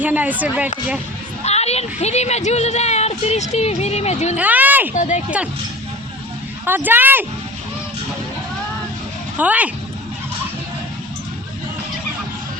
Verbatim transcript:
ना ऐसे बैठ गया। आर्यन फ्री में झूल रहा है और सृष्टि भी फ्री में झूल रहा है। तो देखिए और जाए होए